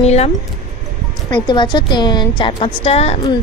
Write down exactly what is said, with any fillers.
নিলাম। দেখতে পাচ্ছ চার পাঁচটা